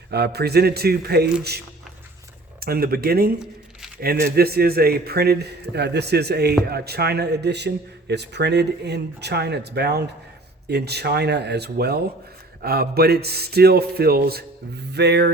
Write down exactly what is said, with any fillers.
uh, presented to page in the beginning. And then this is a printed, uh, this is a uh, China edition. It's printed in China. It's bound in China as well. Uh, but it still feels very